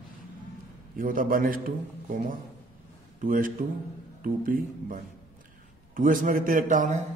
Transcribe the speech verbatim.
ये होता one S two comma two S to to P one. To S में कितने इलेक्ट्रॉन है